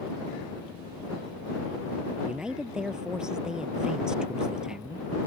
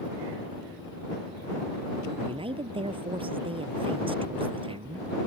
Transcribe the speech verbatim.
United their forces, they advanced towards the town,